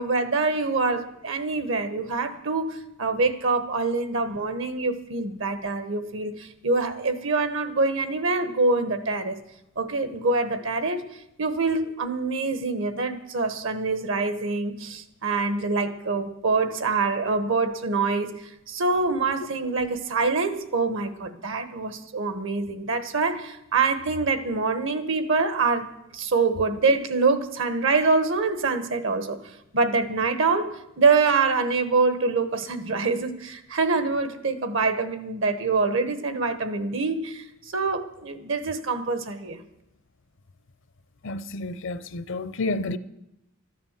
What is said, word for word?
Whether you are anywhere, you have to uh, wake up early in the morning. You feel better, you feel you ha- if you are not going anywhere, go in the terrace. Okay, go at the terrace, you feel amazing. Yeah, that uh, sun is rising, and like uh, birds are uh, birds noise, so much thing like a silence. Oh my god, that was so amazing. That's why I think that morning people are so good. They look sunrise also and sunset also, but that night owl, they are unable to look a sunrise and unable to take a vitamin that you already said, vitamin D. So this is compulsory here. Absolutely, absolutely, totally agree.